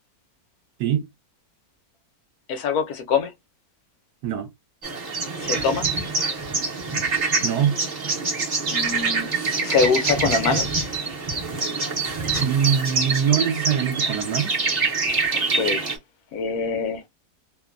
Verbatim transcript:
Sí, ¿Es algo que se come? no, ¿Se toma? no, Mm, ¿Se usa con las manos? mm, no necesariamente con las manos. Ok. Eh,